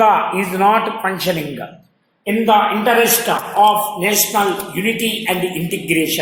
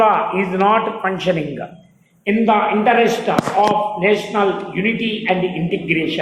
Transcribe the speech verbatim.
is not functioning in the interest of national unity and integration.